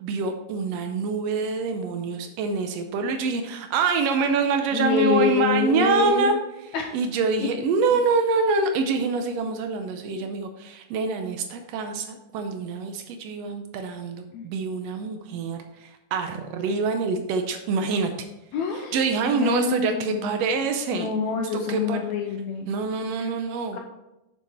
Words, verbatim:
vio una nube de demonios en ese pueblo. Y yo dije, ay, no, menos mal, yo ya me voy mañana. Y yo dije, no, no, no, no, no. Y yo dije, no sigamos hablando de eso. Y ella me dijo, nena, en esta casa, cuando una vez que yo iba entrando, vi una mujer arriba en el techo, imagínate. Yo dije, ay, no, esto ya qué parece. No, esto qué parece. No, no, no, no, no.